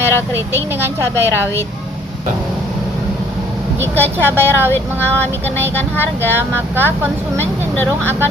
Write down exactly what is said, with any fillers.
Merah keriting dengan cabai rawit. Jika cabai rawit mengalami kenaikan harga, maka konsumen cenderung akan